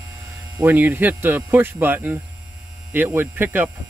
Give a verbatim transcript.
when you'd hit the push button, it would pick up